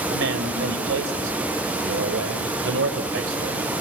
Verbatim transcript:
and many places. The north of Iceland.